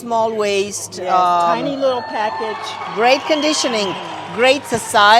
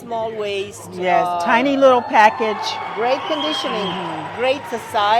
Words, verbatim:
Small waist. Yes, um, tiny little package. Great conditioning. Mm-hmm. Great size.